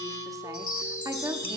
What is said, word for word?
used to say, I don't